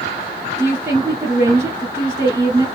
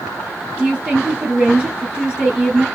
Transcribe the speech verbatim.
Do you think we could arrange it for Tuesday evening?